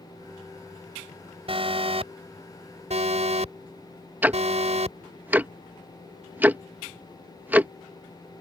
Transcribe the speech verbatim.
(no speech)